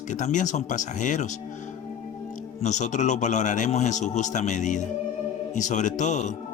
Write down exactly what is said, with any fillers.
que también son pasajeros, nosotros los valoraremos en su justa medida. Y sobre todo,